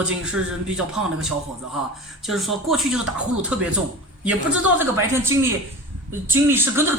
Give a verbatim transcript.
是人比较胖的一个小伙子哈，就是说过去就是打呼噜特别重，也不知道这个白天经历经历是跟这个